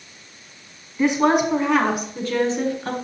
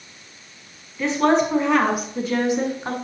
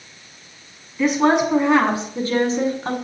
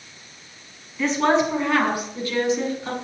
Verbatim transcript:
This was perhaps the Joseph of